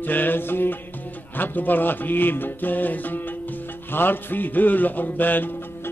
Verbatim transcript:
تازي عبد ابراهيم تازي حارت فيه العربان